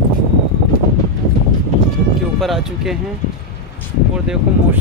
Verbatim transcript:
छत के ऊपर आ चुके हैं और देखो मौसम